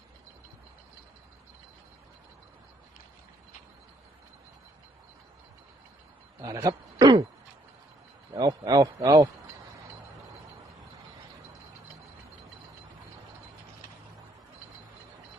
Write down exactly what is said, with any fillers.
เอาละครับ เอาเอาเอา